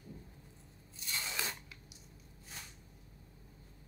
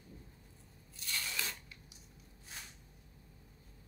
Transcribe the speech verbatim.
(no speech)